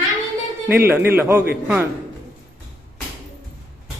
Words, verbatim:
ನಿಲ್ಲ ನಿಲ್ಲ ಹೋಗಿ. ಹಾಂ